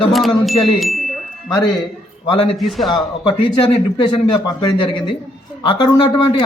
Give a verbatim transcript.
గ్రామాల నుంచి వెళ్ళి మరి వాళ్ళని తీసుకు ఒక టీచర్ని డిప్యుటేషన్ మీద పంపడం జరిగింది. అక్కడ ఉన్నటువంటి